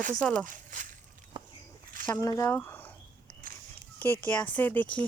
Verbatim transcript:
তো চলো সামনে যাও, কে কে আছে দেখি।